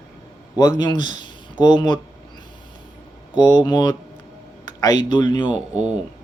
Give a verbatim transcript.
Huwag niyong kumot, kumot idol nyo o